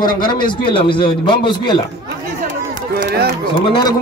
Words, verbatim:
Orang-orang meskuela, misalnya bambu meskuela.